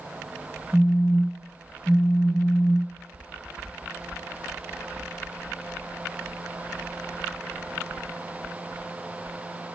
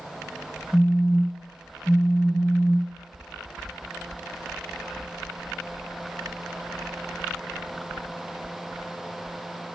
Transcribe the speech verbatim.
(no speech)